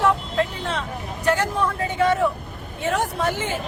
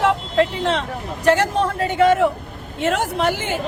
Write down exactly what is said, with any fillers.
పెట్టిన జగన్మోహన్ రెడ్డి గారు ఈ రోజు మళ్ళీ